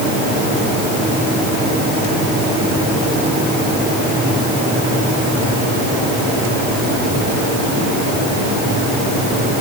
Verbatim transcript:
(no speech)